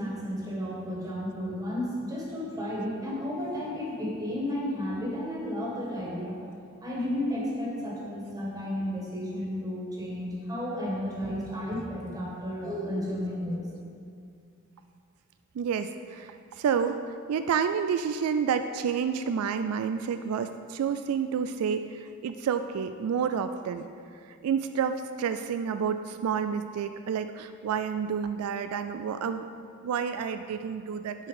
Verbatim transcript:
snacks instead of uh, junk food once just to try it, and over time it became my habit, and I love that idea. I didn't expect such a, this, uh, tiny decision to change how energized I felt after uh, consuming this. Yes. So, a tiny decision that changed my mindset was choosing to say it's okay more often instead of stressing about small mistake like why I'm doing that and wh- uh, why I didn't do that.